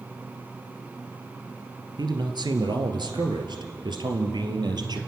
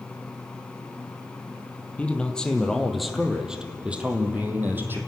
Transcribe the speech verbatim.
He did not seem at all discouraged, his tone being as